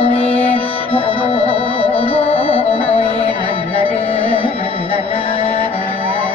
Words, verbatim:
(no speech)